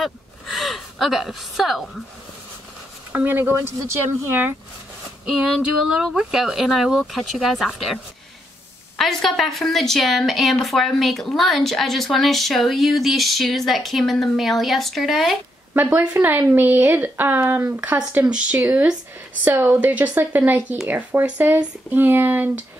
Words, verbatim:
Okay, so I'm gonna go into the gym here and do a little workout, and I will catch you guys after. I just got back from the gym, and before I make lunch, I just want to show you these shoes that came in the mail yesterday. My boyfriend and I made um, custom shoes, so they're just like the Nike Air Forces, and